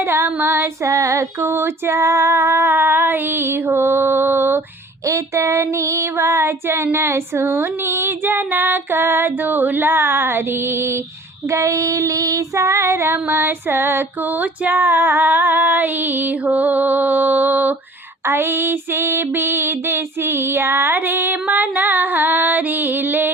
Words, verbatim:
रमसकुचाई हो। इतनी वचन सुनी जनक दुलारी, गैली शरम सकुचाई हो। ऐसे विदेशिया रे मन हरि ले